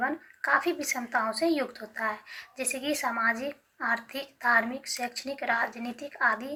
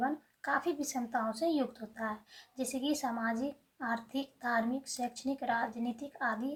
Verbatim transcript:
जीवन काफ़ी विषमताओं से युक्त होता है, जैसे कि सामाजिक, आर्थिक, धार्मिक, शैक्षणिक, राजनीतिक आदि